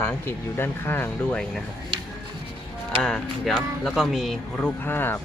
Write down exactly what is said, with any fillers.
ภาษาอังกฤษอยู่ด้านข้างด้วยนะครับอ่าเดี๋ยวแล้วก็มีรูปภาพ